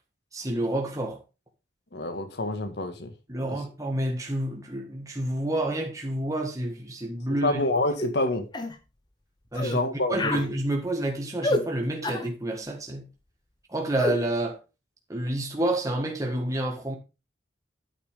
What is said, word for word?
C'est le roquefort. Ouais, Roquefort, moi, j'aime pas aussi. Le roquefort, mais tu, tu, tu vois, rien que tu vois, c'est c'est C'est pas bleu. bon, en vrai, c'est pas bon. Ouais, c'est vraiment Mais pas moi, je bon. me, je me pose la question à chaque fois, le mec qui a découvert ça, tu sais. Je crois que la, la, l'histoire, c'est un mec qui avait oublié un fromage.